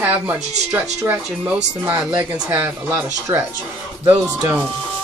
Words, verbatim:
have much stretch stretch, and most of my leggings have a lot of stretch. Those don't.